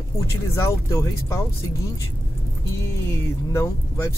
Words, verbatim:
utilizar o teu respawn seguinte e não vai